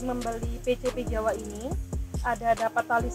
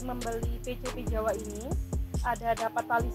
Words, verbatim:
membeli P C P Jawa ini ada dapat tali